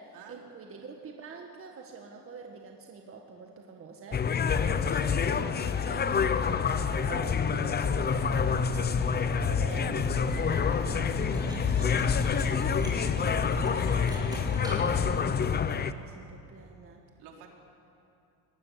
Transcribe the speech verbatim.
ah. in cui dei gruppi punk facevano cover di canzoni pop molto famose. February approximately fifteen minutes after the fireworks display has ended, so for your own safety, we ask that you please plan accordingly, and the Barnstormers do have a